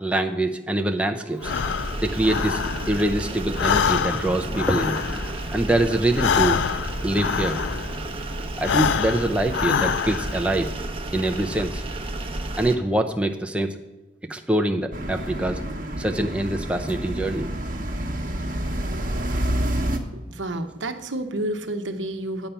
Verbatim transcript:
language, and even landscapes. They create this irresistible energy that draws people in. And there is a reason to live here. I think there is a life here that feels alive in every sense. And it what makes the sense exploring the Africa's such an endless fascinating journey. Wow, that's so beautiful the way you have